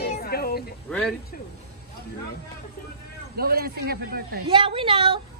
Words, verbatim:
Let's go. Ready? Yeah. Go over there and sing happy birthday. Yeah, we know.